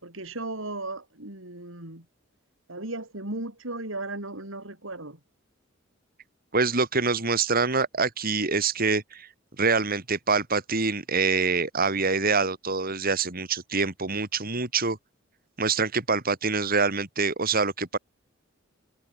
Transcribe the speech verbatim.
porque yo mm, la vi hace mucho y ahora no, no recuerdo. Pues lo que nos muestran a- aquí es que realmente Palpatine eh, había ideado todo desde hace mucho tiempo, mucho, mucho. Muestran que Palpatine es realmente, o sea, lo que